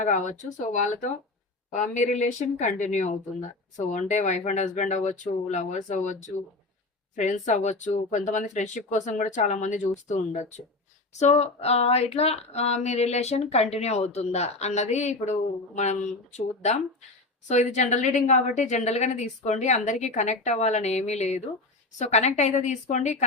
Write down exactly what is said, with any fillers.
కావచ్చు. సో వాళ్ళతో మీ relation continue అవుతుందా? సో అంటే వైఫ్ అండ్ హస్బెండ్ అవ్వచ్చు, లవర్స్ అవ్వచ్చు, ఫ్రెండ్స్ అవ్వచ్చు, కొంతమంది ఫ్రెండ్షిప్ కోసం కూడా చాలా మంది చూస్తూ ఉండొచ్చు. సో ఇట్లా మీ రిలేషన్ కంటిన్యూ అవుతుందా అన్నది ఇప్పుడు మనం చూద్దాం. సో ఇది జనరల్ రీడింగ్ కాబట్టి జనరల్గానే తీసుకోండి, అందరికీ కనెక్ట్ అవ్వాలని ఏమీ లేదు. సో కనెక్ట్ అయితే తీసుకోండి.